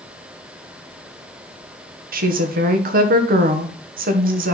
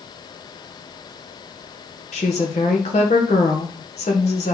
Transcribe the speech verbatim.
"She's a very clever girl," said Missus